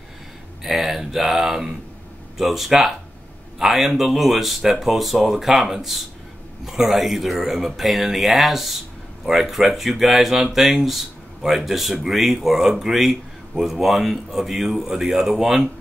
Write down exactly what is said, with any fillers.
And um, so, Scott, I am the Lewis that posts all the comments where I either am a pain in the ass, or I correct you guys on things, or I disagree or agree with one of you or the other one.